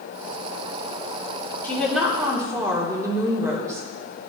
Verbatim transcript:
She had not gone far when the moon rose.